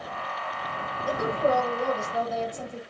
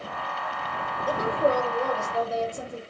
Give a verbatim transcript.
I think for all, all of us, though, that it's something